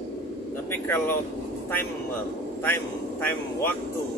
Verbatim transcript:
Tapi kalau time time time waktu